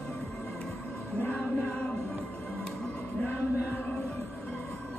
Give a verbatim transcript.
Now, now, now, now.